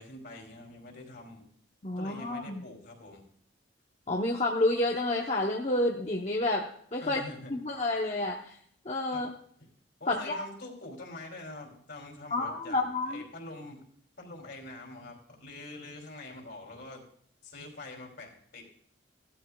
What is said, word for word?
ขึ้นไปครับยังไม่ได้ทอ๋ำก็เลยยังไม่ได้อปลูกครับผม อ๋อมีความรู้เยอะจังเลยค่ะเรื่องพืชหญิงนี่แบบไม่ค่อยเรื่องอะไรเลยอ่ะเออครับผมเคขออนุญาตยทำตู้ปลูกต้นไม้ด้วยนะครับแต่มันอ๋อทำแบบจากเหรอคะไอ้พัดลมพัดลมไอ้น้ำอะครับรื้อรื้อข้างในมันออกแล้วก็ซื้อไฟมาแปะติด